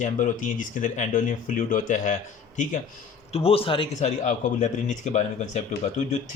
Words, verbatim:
Chamber होती हैं जिसके अंदर एंडोलियम फ्लूइड होता है, ठीक है। तो वो सारे के सारी आपको अब लेब्रिनिच के बारे में कंसेप्ट होगा। तो जो